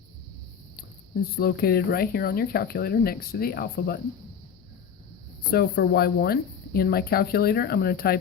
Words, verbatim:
It's located right here on your calculator next to the alpha button. So for Y one, in my calculator, I'm going to type